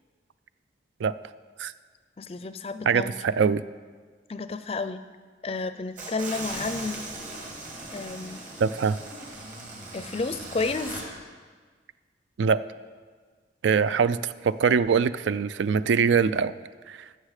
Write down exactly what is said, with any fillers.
لا. اصل الفيب ساعات حاجة بتموت. تافهة قوي. حاجة تافهة قوي. آه بنتكلم عن آم، تافهة. فلوس كوينز. لا. آه، حاولي تفكري وبقول لك في ال- في الماتيريال أو